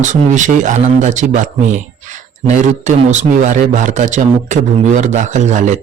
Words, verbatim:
मान्सूनविषयी आनंदाची बातमी आहे. नैऋत्य मोसमी वारे भारताच्या मुख्य भूमीवर दाखल झालेत.